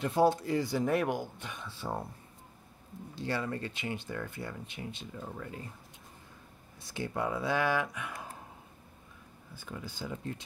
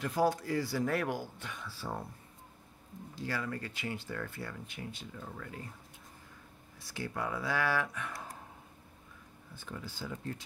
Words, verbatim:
Default is enabled, so you got to make a change there if you haven't changed it already. Escape out of that. Let's go to set up utility.